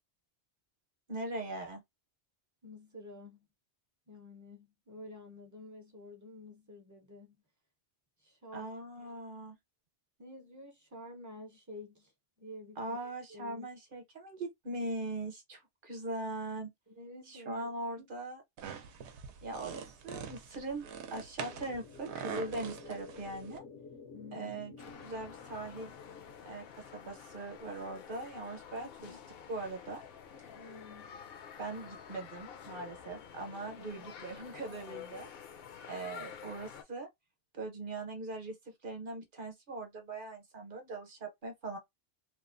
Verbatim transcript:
Nereye? Mısır'a. Yani öyle anladım ve sordum, Mısır dedi. Şarm Aa, ne yazıyor? Şarm El Şeyh diye bir aa Şarm El kıyafetmiş. Şeyh'e mi gitmiş? Çok güzel. Neresi Şu an orası? orada ya orası Mısır'ın aşağı tarafı, Kızıldeniz tarafı yani. Hmm. Ee, çok güzel bir sahil e, kasabası var orada. Ya orası bayağı turistik bu arada. Hmm. Ben gitmedim maalesef ama duyduklarım kadarıyla. Ee, orası böyle dünyanın en güzel resiflerinden bir tanesi ve orada bayağı insan böyle dalış yapmaya falan